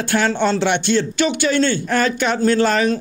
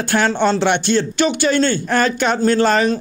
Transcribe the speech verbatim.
ทานออนตราเชียดโจกใจนี่อาจการเมียนลาง